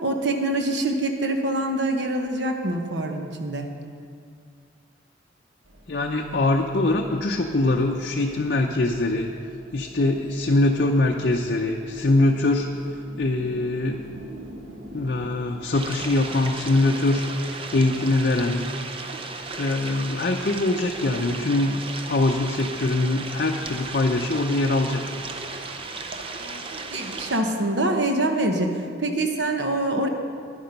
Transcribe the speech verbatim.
O teknoloji şirketleri falan da yer alacak mı fuarın içinde? Yani ağırlıklı olarak uçuş okulları, uçuş eğitim merkezleri, işte simülatör merkezleri, simülatör eee, ve satışı yapan, simülatör eğitimi veren eee, herkes olacak yani. Bütün havacılık sektörünün her türlü paydaşı orada yer alacak. İlginç aslında, heyecan verici. Peki sen o,